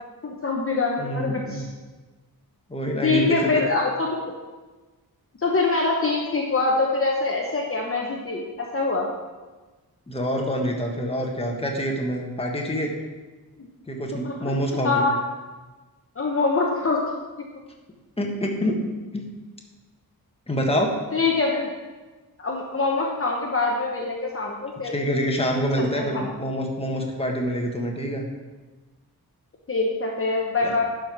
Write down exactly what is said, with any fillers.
तो फिर हम्म, वही ना, ये ठीक भी है चक्कर फिर, है। तो तो फिर मेरा टीम ठीक हुआ, तो फिर ऐसे ऐसे क्या मैं जीती, ऐसा हुआ? तो और कौन जीता फिर? और क्या क्या चाहिए तुम्हें? पार्टी चाहिए कि कुछ मोमोज खाओगे? हाँ, मोमोज खाओगी? बताओ। ठीक है फिर, अब मोमोज खाऊंगी, बाद में मिलेंगे शाम को फिर, ठीक है ठीक है, शाम को मिलते चलते हैं हैं फिर। खाने। मोमोज मोमोज की पार्टी मिलेगी तुम्हें, ठीक है। ठीक है फिर, बाय बाय।